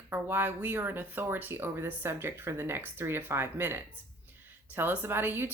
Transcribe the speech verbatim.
or why we are an authority over this subject for the next three to five minutes. Tell us about a YouTube